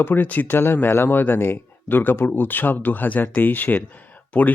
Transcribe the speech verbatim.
দুর্গাপুরের চিত্রালয় মেলা ময়দানে দুর্গাপুর উৎসব দু হাজার তেইশের